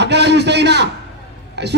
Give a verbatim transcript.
అక్కడ చూస్తే